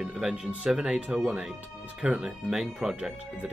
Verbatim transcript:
Avenging seven eight oh one eight is currently the main project of the